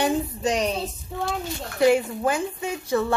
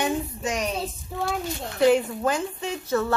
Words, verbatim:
Wednesday. Today's Wednesday, July